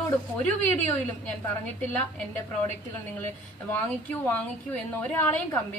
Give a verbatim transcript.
ഒരു വീഡിയോയിലും ഞാൻ പറഞ്ഞിട്ടില്ല എന്റെ പ്രോഡക്റ്റുകൾ നിങ്ങൾ വാങ്ങിക്കൂ വാങ്ങിക്കൂ എന്ന് ഒരാളെയും കമ്പയർ